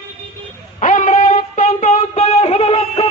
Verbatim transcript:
আমরা অত্যন্ত উদ্বেগের সাথে লক্ষ্য